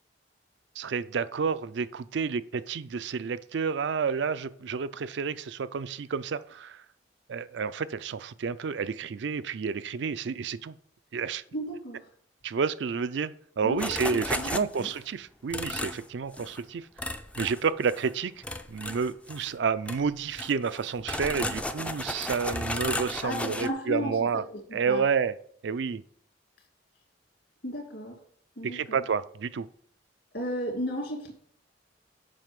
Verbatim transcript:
Serait d'accord d'écouter les critiques de ses lecteurs: «Ah là, je j'aurais préféré que ce soit comme ci, comme ça». Heu, en fait, elle s'en foutait un peu. Elle écrivait et puis elle écrivait et c'est et c'est tout. Et elle D'accord. tu vois ce que je veux dire? Alors oui, c'est effectivement constructif. Oui, oui, c'est effectivement constructif, mais j'ai peur que la critique me pousse à modifier ma façon de faire et du coup, ça ne Ah, ça ressemblerait plus à t'influence en fait moi. quelque Et part. ouais, et oui. D'accord, Tu écris pas d'accord. toi, du tout? Heu, non, j'écris